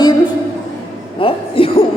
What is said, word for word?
Eh? Yung